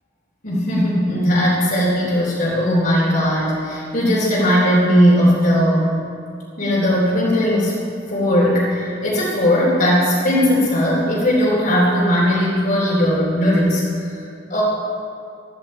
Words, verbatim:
That selfie toaster. Oh my God. You just reminded me of the, you know, the twinkling s- fork. It's a fork that spins itself if you don't have to manually twirl your noodles.